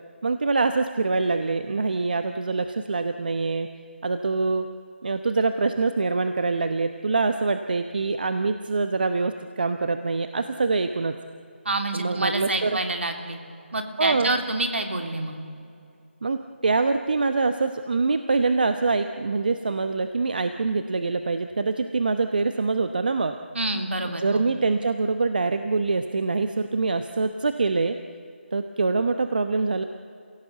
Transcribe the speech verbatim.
मग ते मला असंच फिरवायला लागले, "नाही, आता तुझं लक्षच लागत नाहीये. आता तू अ, तू जरा प्रश्नच निर्माण करायला लागलेत. तुला असं वाटतंय, की आम्हीच जरा व्यवस्थित काम करत नाहीये." असं सगळं एकूणच. हां, म्हणजे मग म्हटलं, तुम्हालाच "सर" ऐकवायला लागले. मग त्याच्यावर हो. तुम्ही काय बोलले मग? मग त्यावरती माझं असंच मी पहिल्यांदा असं ऐक म्हणजे समजलं, की मी ऐकून घेतलं गेलं पाहिजे. कदाचित ते माझा गैरसमज होता ना मग. हं, बरोबर. जर हो. मी त्यांच्याबरोबर डायरेक्ट बोलली असते, "नाही सर तुम्ही असंच केलंय," तर केवढा मोठा प्रॉब्लेम झाला